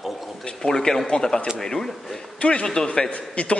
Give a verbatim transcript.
on pour lequel on compte à partir de Elul. Oui. Tous les jours de fête, ils tombent